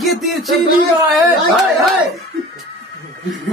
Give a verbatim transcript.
ये तीर छीन लिया है।